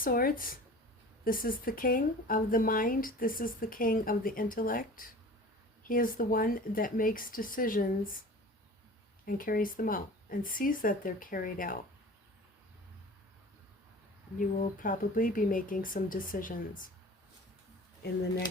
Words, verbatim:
Swords. This is the king of the mind. This is the king of the intellect. He is the one that makes decisions and carries them out and sees that they're carried out. You will probably be making some decisions in the next